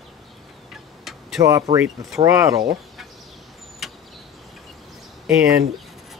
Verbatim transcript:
to operate the throttle, and